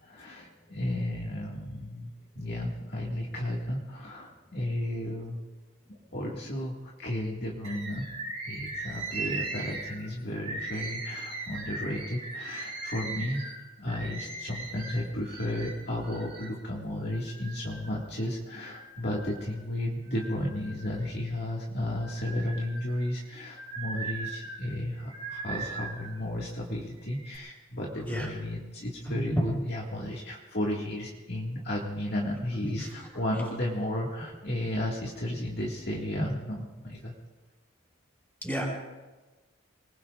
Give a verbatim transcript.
Um, yeah, I like Calca. Uh, Also, Kevin De Bruyne is a player that I think is very, very underrated. For me, I sometimes I prefer above Luka Modric in some matches, but the thing with De Bruyne is that he has uh, several injuries. Modric uh, ha- has having more stability, but De Yeah. Bruyne it's, it's very good. Yeah, Modric four years in at Milan, and he is one of the more uh, assisters in the Serie A. No, my God. Yeah.